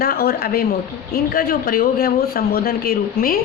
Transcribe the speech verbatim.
और अबे मोटो, इनका जो प्रयोग है वो संबोधन के रूप में